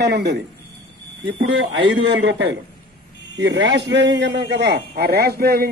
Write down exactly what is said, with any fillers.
ఉండేది, ఇప్పుడు ఐదు వేల రూపాయలు. ఈ ర్యాష్ డ్రైవింగ్ అన్నాం కదా, ఆ ర్యాష్ డ్రైవింగ్